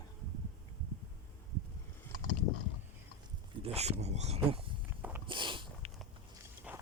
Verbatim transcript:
Bir de şuna bakalım.